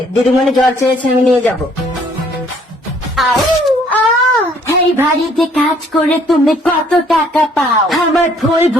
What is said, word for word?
দিদিমণি জল চেয়েছে, আমি নিয়ে যাবো। এই বাড়িতে কাজ করে তুমি কত টাকা পাও? আমার ফুল